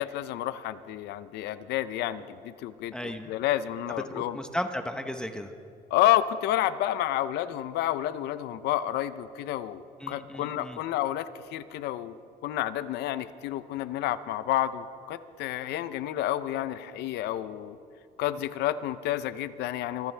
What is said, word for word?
كانت لازم أروح عند عند أجدادي يعني جدتي وجدي أيوه. وكده، لازم إن أنا فبت أروح كنت لهم. مستمتع بحاجة زي كده. آه، وكنت بالعب بقى مع أولادهم بقى، أولاد ولادهم بقى قرايبي وكده، وك إمم، إمم، كنا إمم. كنا أولاد كتير كده، وكنا عددنا يعني كتير، وكنا بنلعب مع بعض، وكانت أيام جميلة أوي يعني الحقيقة، وكانت ذكريات ممتازة جدًا يعني و